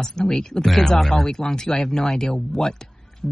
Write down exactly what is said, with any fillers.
in the week. Let the yeah, kids off whatever. all week long too. I have no idea what